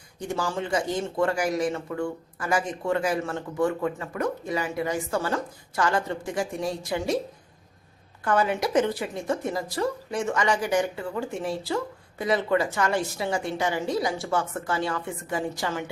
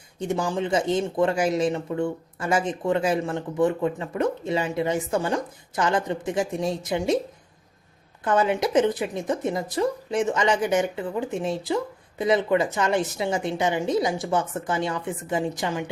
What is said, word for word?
ఇది మామూలుగా ఏం కూరగాయలు లేనప్పుడు, అలాగే కూరగాయలు మనకు బోరు కొట్టినప్పుడు ఇలాంటి రైస్తో మనం చాలా తృప్తిగా తినేయచ్చండి. కావాలంటే పెరుగు చట్నీతో తినచ్చు, లేదు అలాగే డైరెక్ట్గా కూడా తినేయచ్చు. పిల్లలు కూడా చాలా ఇష్టంగా తింటారండి. లంచ్ బాక్స్కి కానీ ఆఫీస్కి కానీ ఇచ్చామంటే